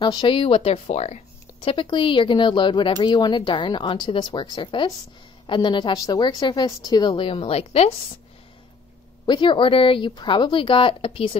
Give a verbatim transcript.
I'll show you what they're for. Typically, you're going to load whatever you want to darn onto this work surface, and then attach the work surface to the loom like this. With your order, you probably got a piece of